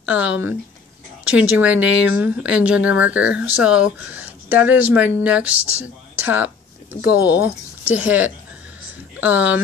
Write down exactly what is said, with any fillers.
um, changing my name and gender marker. So that is my next top goal to hit. Um,